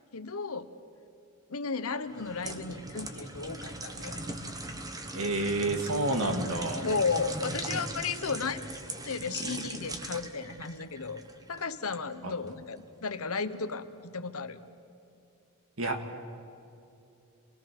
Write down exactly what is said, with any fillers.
けど、みんなね、ラルクのライブに行くっていう人多かったんです。えー、そうなんだ。そう、私はあんまりそうライブというよりは シーディー で買うみたいな感じだけど、たかしさんはどう、なんか誰かライブとか行ったことある？いや